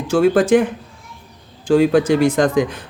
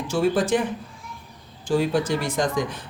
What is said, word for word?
चौबीस पचे चौबीस पचे बीस से